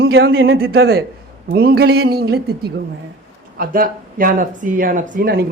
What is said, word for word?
இங்கே வந்து என்ன திட்டாது, உங்களையே நீங்களே திட்டிக்கோங்க. அதான் யா நப்சி யா நப்சின்னு அன்னைக்கு